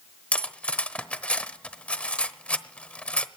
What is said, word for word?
(no speech)